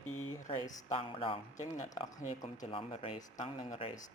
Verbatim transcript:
ពី raise តាំងម្ដងអញ្ចឹងអ្នកទាំងអស់គ្នាកុំច្រឡំ raise តាំងនិង raise